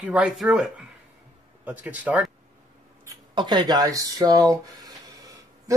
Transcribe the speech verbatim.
you right through it. Let's get started. Okay, guys, so